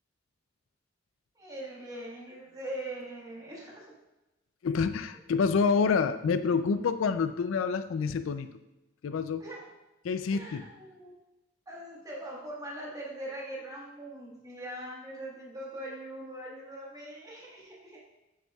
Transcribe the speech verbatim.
¿Qué, pa- qué pasó ahora? Me preocupo cuando tú me hablas con ese tonito. ¿Qué pasó? ¿Qué hiciste? Se va a formar la tercera guerra mundial. Necesito tu ayuda. Ayúdame.